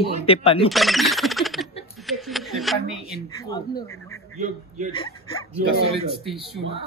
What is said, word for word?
Tiffany. Tiffany and Co. Your your gasoline station.